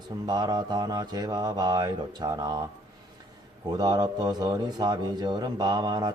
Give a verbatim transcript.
순바라타나 제바바이로차나 구다로토 선이 사비절은 바마나